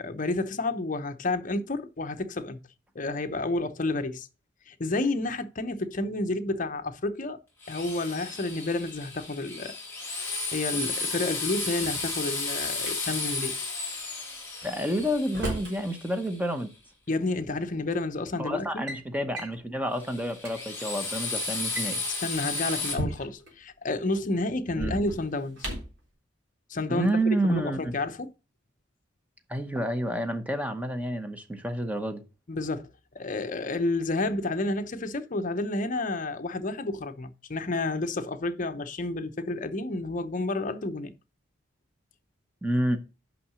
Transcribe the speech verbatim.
باريس هتصعد وهتلاعب انتر وهتكسب انتر، آه، هيبقى اول ابطال لباريس. زي الناحيه التانيه في الشامبيونز ليج بتاع افريقيا، هو اللي هيحصل ان بيراميدز هتاخد ال... هي الفرق الفلوس هي اللي هتاخد ال- الشامبيونز ليج. لا لدرجه بيراميدز يعني، مش لدرجه بيراميدز. يا ابني انت عارف ان بيراميدز اصلا هو اصلا دلوقتي، انا مش متابع انا مش متابع اصلا دوري ابطال افريقيا. هو بيراميدز هتعمل نص نهائي. استنى هرجع لك من الاول خالص. آه، نص النهائي كان الاهلي امم وصن داونز. صن داونز ده فريق في جنوب افريقيا، امم عارفه؟ ايوه ايوه أيوة، انا متابع عامه يعني، انا مش مش وحش الدرجه دي. بالظبط. آه، الذهاب بتعادلنا هناك صفر صفر، وتعادلنا هنا واحد واحد وخرجنا، عشان احنا لسه في افريقيا ماشيين بالفكر القديم ان هو الجون بره الارض بجونين. امم